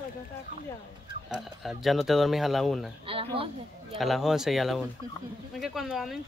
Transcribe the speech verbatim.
Ya no te dormís a la una. A las once. A las once y a la una. Es que cuando van en